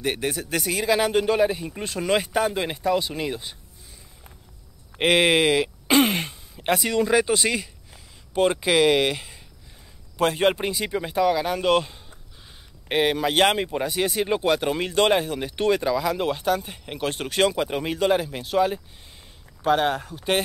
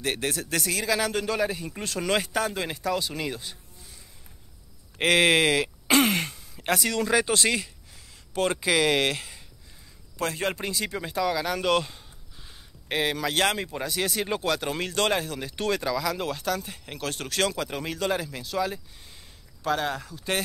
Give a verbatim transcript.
de, de, de seguir ganando en dólares incluso no estando en Estados Unidos. Eh, ha sido un reto, sí, porque pues yo al principio me estaba ganando en Miami, por así decirlo, cuatro mil dólares, donde estuve trabajando bastante en construcción, cuatro mil dólares mensuales. Para ustedes